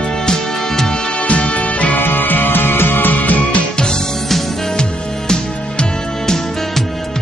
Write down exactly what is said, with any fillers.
(no speech)